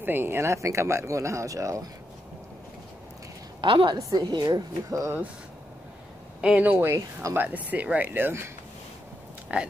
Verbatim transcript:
And I think I'm about to go in the house, y'all. I'm about to sit here because ain't no way I'm about to sit right there. I,